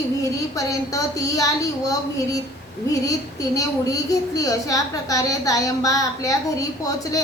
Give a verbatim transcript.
विहिरीपर्यंत ती आली व विहिरीत विहिरीत तिने उडी घेतली. अशा प्रकारे दायंबा आपल्या घरी पोहोचले.